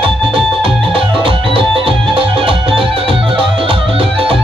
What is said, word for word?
(no speech)